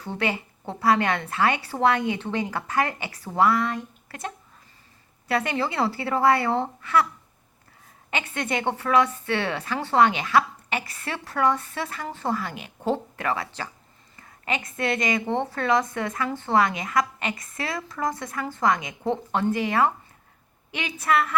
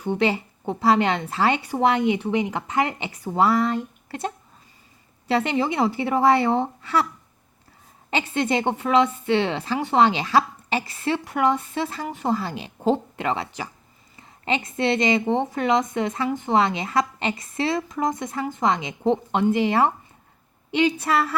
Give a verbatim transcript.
두 배 곱하면 사 엑스 와이의 두 배니까 팔 엑스 와이. 그죠? 자, 쌤 여기는 어떻게 들어가요? 합. x제곱 플러스 상수항의 합. x 플러스 상수항의 곱 들어갔죠. x제곱 플러스 상수항의 합. x 플러스 상수항의 곱. 언제요? 일 차 합.